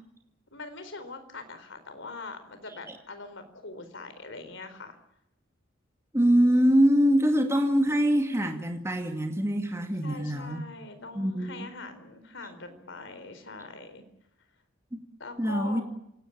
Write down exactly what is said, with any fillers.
มันไม่เชิงว่ากัดอะค่ะ แต่ว่ามันจะแบบอารมณ์แบบขู่ใส่อะไรเงี้ยค่ะ อืมก็คือต้องให้ห่างกันไปอย่างนั้นใช่ไหมคะอย่างใช่ใช่นั้นแล้วต้องอืมให้อาหารห่างกันไปใช่แล้วก็แล้ว